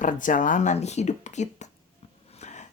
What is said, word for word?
perjalanan hidup kita.